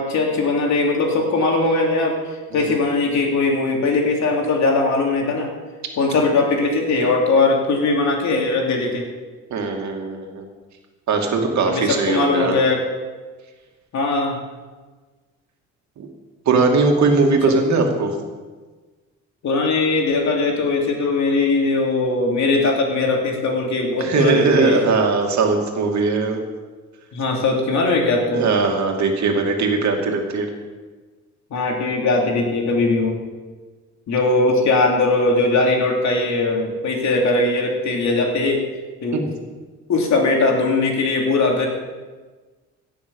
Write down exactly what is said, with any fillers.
अच्छी अच्छी बना रही मतलब सबको मालूम होगा यार कैसी बनाने की कोई मूवी पहले कैसा मतलब ज़्यादा मालूम नहीं था ना कौन सा भी टॉपिक लेते थे और तो और कुछ भी बना के रख देते थे हम्म, आजकल तो अभी काफी सही सबको हो मालूम गया हो है। गया है। हाँ पुरानी वो कोई मूवी पसंद है आपको? पुरानी देखा जाए तो वैसे तो मेरी वो मेरी ताकत मेरा फैसला बोल के बहुत पुरानी मूवी है। हाँ साउथ मूवी है। हाँ साउथ की मालूम है क्या आपको। हाँ हाँ देखिए मैंने टीवी पे आती रहती है। हाँ टीवी पे आती रहती है कभी भी वो जो उसके अंदर वो जो जाली नोट का ये पैसे कर ये रखते दिया जाते हैं उसका बेटा ढूंढने के लिए पूरा घर